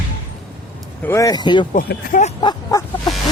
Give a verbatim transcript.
Uy, yung phone.